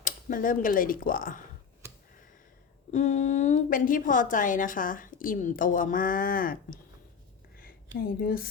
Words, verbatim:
มาเริ่มกันเลยดีกว่าอืมเป็นที่พอใจนะคะอิ่มตัวมากไหนดู